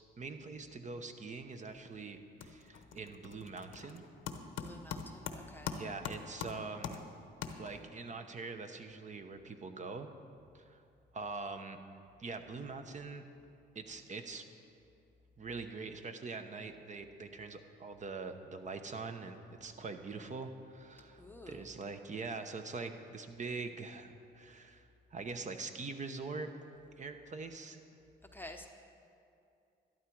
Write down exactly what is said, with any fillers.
Main place to go skiing is actually in Blue Mountain. Blue Mountain, okay. Yeah, it's um like in Ontario, that's usually where people go. Um, yeah, Blue Mountain, it's it's really great, especially at night. They they turn all the the lights on, and it's quite beautiful. Ooh. There's like yeah, so it's like this big, I guess like ski resort air place. Okay.